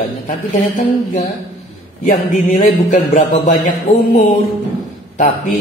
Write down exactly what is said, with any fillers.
Tapi ternyata enggak. Yang dinilai bukan berapa banyak umur, tapi